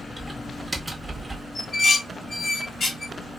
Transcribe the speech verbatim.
(no speech)